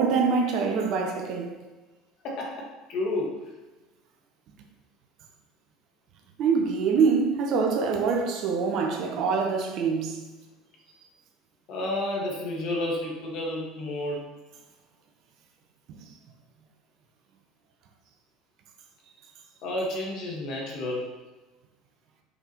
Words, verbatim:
than my childhood bicycle. True. And gaming has also evolved so much, like all other streams. Uh, the physiological mode. Uh, change is natural.